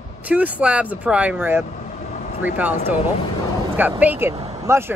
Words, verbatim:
two slabs of prime rib, three pounds total. It's got bacon, mushroom,